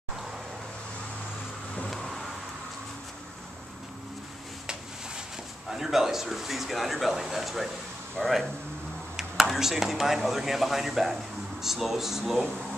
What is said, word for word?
On your belly, sir. Please get on your belly. That's right. All right. For your safety in mind, other hand behind your back. Slow, slow.